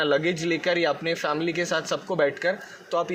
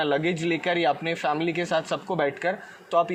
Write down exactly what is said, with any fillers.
luggage लेकर या अपने फैमिली के साथ सबको बैठकर, तो आप